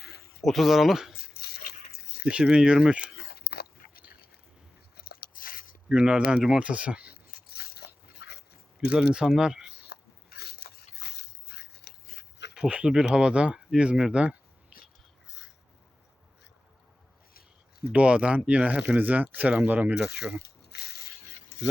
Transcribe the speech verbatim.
otuz Aralık iki bin yirmi üç günlerden cumartesi. Güzel insanlar puslu bir havada İzmir'den, doğadan yine hepinize selamlarımı iletiyorum.